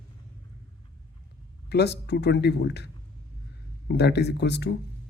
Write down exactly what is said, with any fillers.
plus two hundred twenty volt, that is equals to